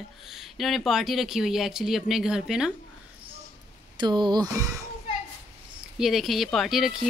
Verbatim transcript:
इन्होंने पार्टी रखी हुई है एक्चुअली अपने घर पे ना, तो ये देखें ये पार्टी रखी